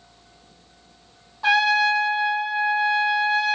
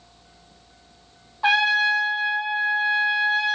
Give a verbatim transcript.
(no speech)